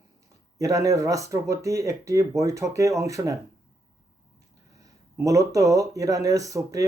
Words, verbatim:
ইরানের রাষ্ট্রপতি একটি বৈঠকে অংশ নেন। মূলত ইরানের সুপ্রিম